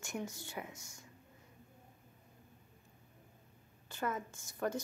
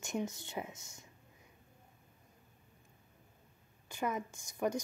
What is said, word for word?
thin stress threads for this